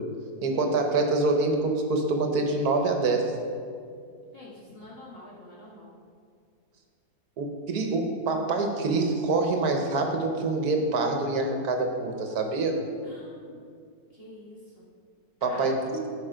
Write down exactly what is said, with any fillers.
enquanto atletas olímpicos costumam ter de nove a dez. Gente, isso não é normal, isso não é normal. O, Cri- o papai Cris corre mais rápido que um guepardo em arrancada curta, sabia? Que isso? Papai Cris